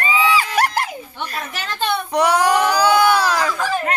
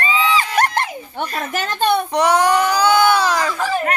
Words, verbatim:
Oh, karga na to. Four.